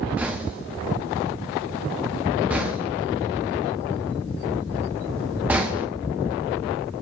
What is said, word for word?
(no speech)